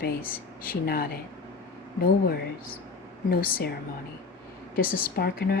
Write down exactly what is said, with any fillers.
face, she nodded. No words, no ceremony, just a spark in her